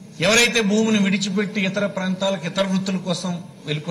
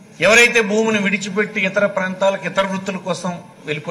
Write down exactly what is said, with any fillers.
ఎవరైతే భూమిని విడిచిపెట్టి ఇతర ప్రాంతాలకు ఇతర వృత్తుల కోసం వెళ్ళిపోతారో